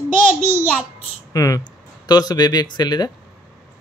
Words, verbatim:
Baby H. ಹ್ಮ್ ತೋರ್ಸು baby X ಎಲ್ಲಿದೆ?